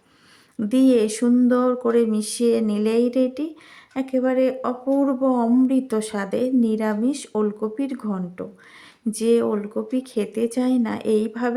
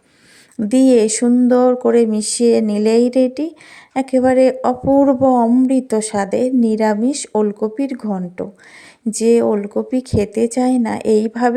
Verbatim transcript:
দিয়ে সুন্দর করে মিশিয়ে নিলেই রেডি একেবারে অপূর্ব অমৃত স্বাদের নিরামিষ ওলকপির ঘন্ট। যে ওলকপি খেতে চায় না এইভাবে